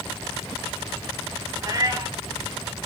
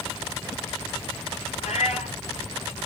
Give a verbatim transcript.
(no speech)